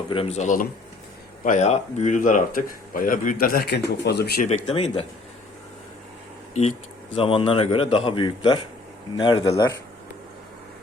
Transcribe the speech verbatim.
Püremizi alalım. Bayağı büyüdüler artık. Bayağı büyüdüler derken çok fazla bir şey beklemeyin de. İlk zamanlarına göre daha büyükler. Neredeler?